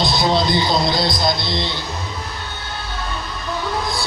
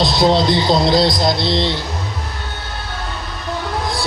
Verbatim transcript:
राष्ट्रवादी काँग्रेस आणि